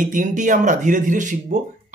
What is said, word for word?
এই তিনটি আমরা ধীরে ধীরে শিখব।